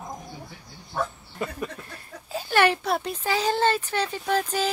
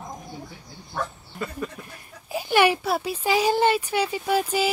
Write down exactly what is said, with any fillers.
Hello, Poppy. Say hello to everybody.